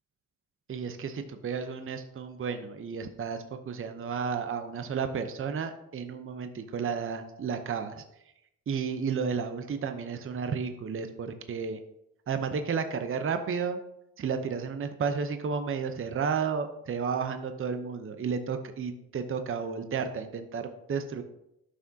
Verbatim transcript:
Y es que si tú pegas un stun bueno y estás focuseando a, a una sola persona, en un momentico la, la acabas. Y, y lo de la ulti también es una ridiculez porque además de que la carga rápido, si la tiras en un espacio así como medio cerrado, se va bajando todo el mundo y le toca y te toca o voltearte a intentar destruir